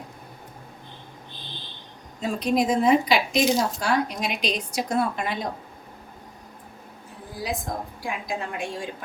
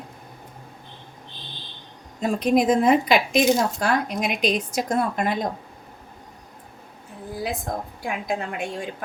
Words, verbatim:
നമുക്കിനി ഇതൊന്ന് കട്ട് ചെയ്ത് നോക്കാം. എങ്ങനെ ടേസ്റ്റ് ഒക്കെ നോക്കണമല്ലോ. നല്ല സോഫ്റ്റ് ആണ് കേട്ടോ നമ്മുടെ ഈ ഒരു